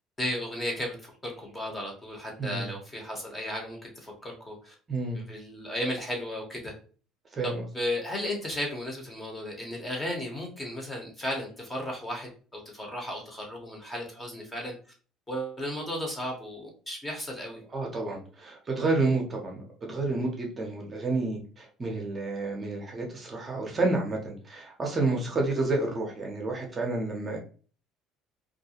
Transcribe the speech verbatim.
زي أغنية كده بتفكّركم ببعض على طول، حتى إمم. لو في حصل أي حاجة ممكن تفكّركم ب إمم. بالأيام الحلوة وكده. فاهم طَب قصدك. هل أنت شايف بمناسبة الموضوع ده، إن الأغاني ممكن مثلًا فعلًا تفرّح واحد أو تفرّحه أو تخرّجه من حالة حزن فعلًا والّا الموضوع ده صعب ومش بيحصل أوي؟ آه طبعًا، بتغيّر الmood طبعًا، بتغيّر الmood جدًا والأغاني من ال من الحاجات الصراحة أو الفن عامةً، أصلًا الموسيقى دي غذاء الروح، يعني الواحد فعلًا لمّا